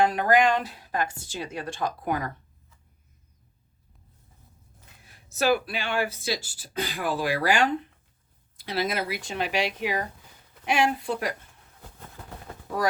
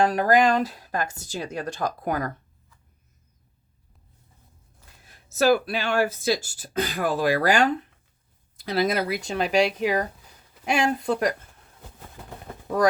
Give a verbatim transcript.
and around, back stitching at the other top corner. So now I've stitched all the way around, and I'm going to reach in my bag here and flip it right